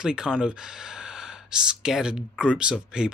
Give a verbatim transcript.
kind of scattered groups of people